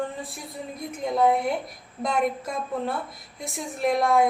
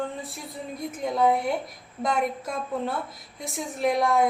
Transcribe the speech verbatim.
शिजून घेतलेला आहे, बारीक कापून हे शिजलेलं आहे.